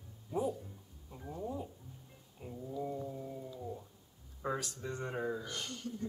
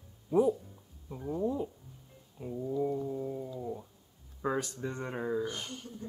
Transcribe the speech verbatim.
Whoa! Whoa! Whoa! First visitor.